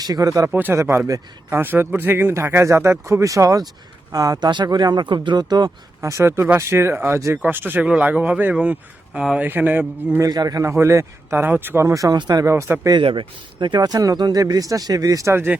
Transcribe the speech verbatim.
শিখরে তারা পৌঁছাতে পারবে। কারণ সৈয়দপুর থেকে কিন্তু ঢাকায় যাতায়াত খুবই সহজ। তো আশা করি আমরা খুব দ্রুত সৈয়দপুরবাসীর যে কষ্ট সেগুলো লাঘব হবে এবং এখানে মিল কারখানা হলে তারা হচ্ছে কর্মসংস্থানের ব্যবস্থা পেয়ে যাবে। দেখতে পাচ্ছেন নতুন যে ব্রিজটা, সেই ব্রিজটার যে